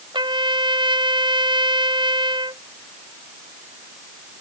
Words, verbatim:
(no speech)